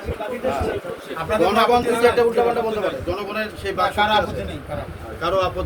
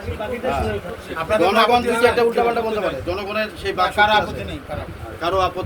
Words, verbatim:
জনগণ একটা উল্টাপাল্টা বলতে পারে, জনগণের সেই কারো আপত্তি নেই, কারো আপত্তি